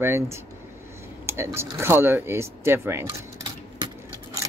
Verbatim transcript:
and color is different.